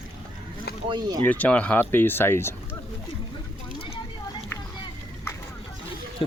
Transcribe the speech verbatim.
এই হচ্ছে আমার হাত এই সাইজ।